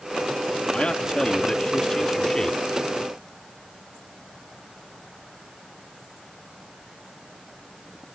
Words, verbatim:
I have to tell you that Christians are sheep.